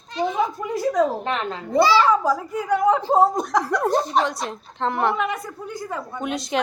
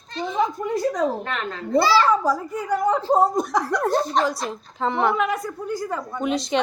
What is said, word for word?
তোমার পুলিশে দেবো না না বলে কি না আমার ফর্ম কি বলছে ঠাম্মা পুলিশে দেবো পুলিশকে